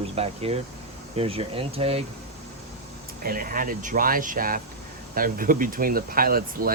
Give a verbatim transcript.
Back here, here's your intake, and it had a dry shaft that would go between the pilot's legs.